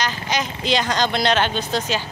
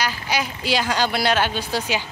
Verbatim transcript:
Eh, eh, iya bener Agustus ya.